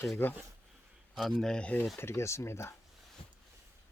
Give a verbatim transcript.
제가 안내해 드리겠습니다.